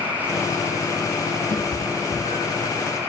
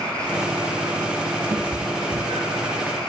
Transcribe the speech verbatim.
(no speech)